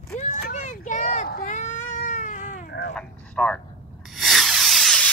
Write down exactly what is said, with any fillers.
You just got back. Start.